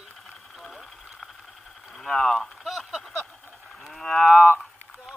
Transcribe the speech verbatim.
No. No.